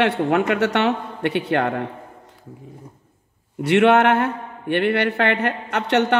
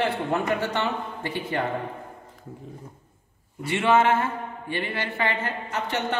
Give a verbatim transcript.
इसको वन कर देता हूँ, देखिए क्या आ रहा है, जीरो आ रहा है, ये भी वेरीफाइड है। अब चलता